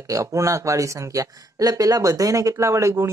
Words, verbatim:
કે અપૂર્ણાંક વાળી સંખ્યા, એટલે પેલા બધાને કેટલા વડે ગુણ્યા